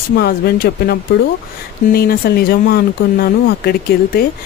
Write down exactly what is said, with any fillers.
మా హస్బెండ్ చెప్పినప్పుడు నేను అసలు నిజమా అనుకున్నాను. అక్కడికి వెళ్తే